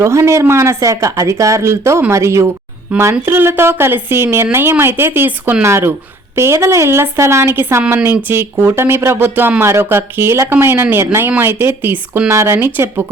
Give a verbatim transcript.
గృహ నిర్మాణ శాఖ అధికారులతో మరియు మంత్రులతో కలిసి నిర్ణయం అయితే తీసుకున్నారు. పేదల ఇళ్ల స్థలానికి సంబంధించి కూటమి ప్రభుత్వం మరొక కీలకమైన నిర్ణయం అయితే తీసుకున్నారని చెప్పుకో